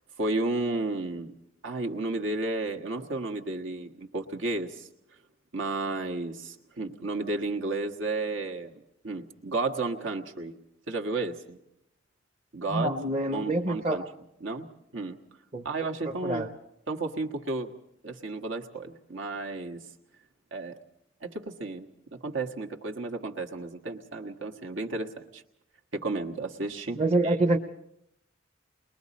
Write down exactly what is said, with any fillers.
Foi um. Ai, o nome dele é. Eu não sei o nome dele em português, mas hum, o nome dele em inglês é hum, God's Own Country. Você já viu esse? God's Não, nem, nem Own, ouvi Own Country. falar. Não? Hum. Vou Ah, eu achei tão, procurar. tão fofinho porque eu. Assim, não vou dar spoiler, mas. É, é tipo assim, não acontece muita coisa, mas acontece ao mesmo tempo, sabe? Então, assim, é bem interessante. Recomendo. Assiste. Mas é- aquele,